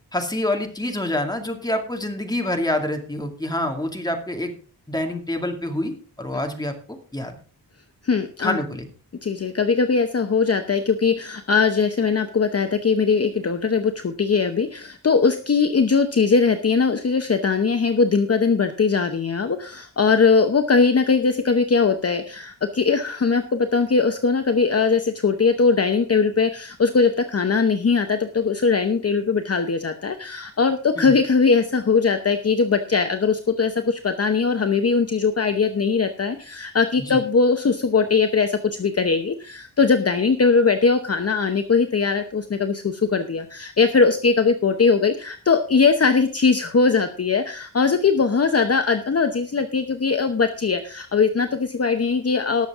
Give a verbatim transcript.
हँसी वाली चीज़ हो जाए ना जो कि आपको ज़िंदगी भर याद रहती हो कि हाँ, वो चीज़ आपके एक डाइनिंग टेबल पे हुई और वो आज भी आपको याद है, हुँ, अ, खाने को लेके। जी, जी। कभी-कभी ऐसा हो जाता है क्योंकि अ, जैसे मैंने आपको बताया था कि मेरी एक डॉटर है वो छोटी है अभी, तो उसकी जो चीज़ें रहती हैं ना, उसकी जो शैतानियाँ हैं वो दिन ब दिन बढ़ती जा रही हैं अब। और वो कहीं न कहीं जैसे कभी क्या होता है अ, कि मैं आपको बताऊँ कि उसको ना कभी अ, जैसे छोटी है तो डाइनिंग टेबल पे उसको जब तक खाना नहीं आता तब तक उसको डाइनिंग टेबल पे बिठा दिया जाता है। और तो हुँ, कभी-कभी ऐसा हो जाता है कि जो बच्चा है अगर उसको तो ऐसा कुछ पता नहीं है और हमें भी उन चीज़ों का आइडिया नहीं रहता है अ, कि जी। कब वो सुसु-पोटे या फिर ऐसा कुछ भी करेगी। तो जब डाइनिंग टेबल पे बैठे और खाना आने को ही तैयार है तो उसने कभी सुसु कर दिया या फिर उसकी कभी पोटी हो गई, तो ये सारी चीज़ हो जाती है और जो कि बहुत ज़्यादा अ, मतलब अजीब सी लगती है क्योंकि अ, बच्ची है। अब इतना तो किसी को आइडिया नहीं कि अ